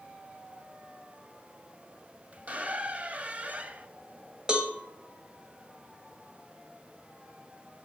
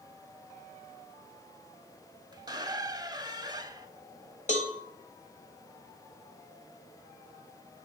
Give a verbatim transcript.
(no speech)